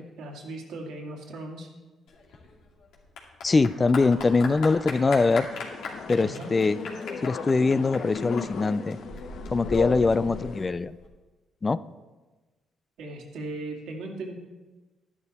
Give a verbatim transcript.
¿Has visto Game of Thrones? Sí, también, también, no, no lo he terminado de ver, pero este, sí lo estuve viendo, me pareció alucinante, como que ya lo llevaron a otro nivel, ya, ¿no? Este, tengo enten-